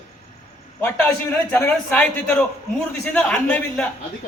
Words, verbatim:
ಹೊಟ್ಟೆ ಹಸಿವಿನಲ್ಲಿ ಜನಗಳು ಸಾಯ್ತಿದ್ದರು. ಮೂರು ದಿವಸದಿಂದ ಅನ್ನವಿಲ್ಲ.